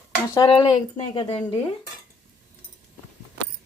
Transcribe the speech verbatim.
మసాలాలు వేగుతున్నాయి కదండి,